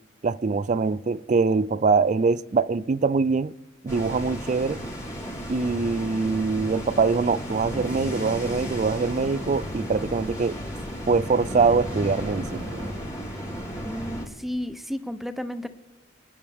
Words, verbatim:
lastimosamente, que el papá, él es, va- él pinta muy bien, dibuja muy chévere, y el papá dijo, no, tú vas a ser médico, tú vas a ser médico, tú vas a ser médico, y prácticamente que fue forzado a estudiar medicina. Mm, sí, sí, completamente.